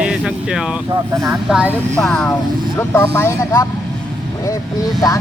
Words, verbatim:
ช่างเจียวชอบสนามทรายหรือเปล่ารถต่อไปนะครับ เอ พี สาม